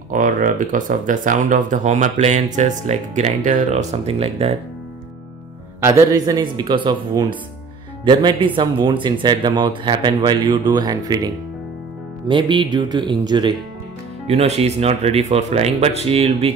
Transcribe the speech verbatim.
or uh, because of the sound of the home appliances like grinder or something like that. Other reason is because of wounds. There might be some wounds inside the mouth happen while you do hand feeding. Maybe due to injury. You know, she is not ready for flying, but she will be